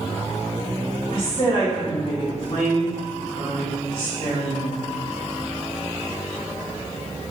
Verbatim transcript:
He said I could remain plain, kind, staring